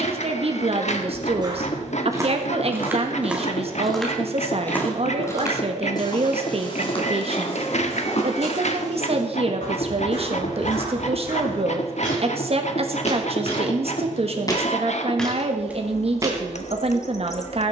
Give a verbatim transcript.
Since there be blood in the stools, a careful examination is always necessary in order to ascertain the real state of the patient. But little can be said here of its relation to institutional growth except as it touches the institutions that are primarily and immediately of an economic character.